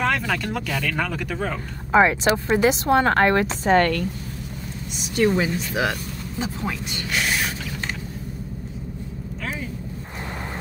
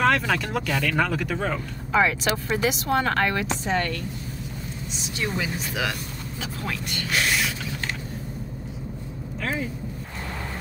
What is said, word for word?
drive and I can look at it and not look at the road. Alright, so for this one, I would say Stu wins the, the point. Alright.